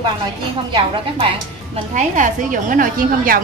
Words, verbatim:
Bằng nồi chiên không dầu đó các bạn. Mình thấy là sử dụng cái nồi chiên không dầu